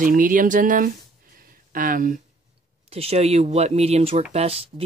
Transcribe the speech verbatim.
mediums in them um, to show you what mediums work best.